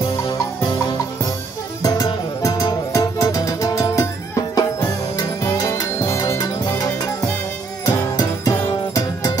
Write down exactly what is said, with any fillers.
(no speech)